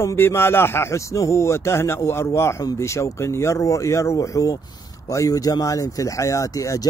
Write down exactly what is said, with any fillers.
بما لاح حسنه وتهنأ أرواح بشوق يروح وأي جمال في الحياة أجل.